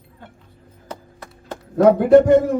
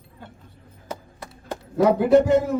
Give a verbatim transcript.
నా బిడ్డ పేరు